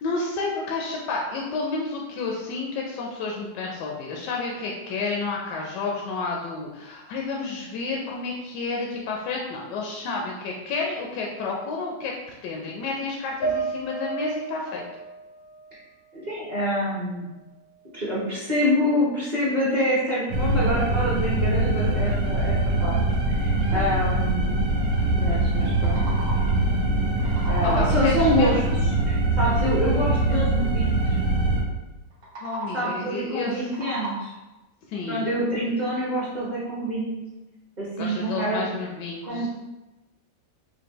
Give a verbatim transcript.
Não sei, porque acho, pá, eu pelo menos o que eu sinto é que são pessoas muito bem resolvidas, sabem o que é que querem, não há cá jogos, não há do ai, vamos ver como é que é daqui para a frente, não, eles sabem o que é que querem, o que é que procuram, o que é que pretendem, metem as cartas em cima da mesa e está feito. Sim, hum, percebo, percebo até certo ponto, agora fora de brincadeiras, essa, essa parte. Hum, mas, mas pronto. Ah, são, são gostos, sabes? Eu, eu gosto deles novinhos. Oh, amiga, sabes? Eu, eu, com vinte anos. Sim. Quando eu trinta anos, eu gosto deles é com vinte. Assim, gostas deles mais novinhos? Com,